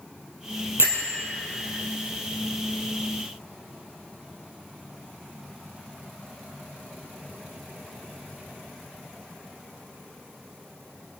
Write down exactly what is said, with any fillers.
(no speech)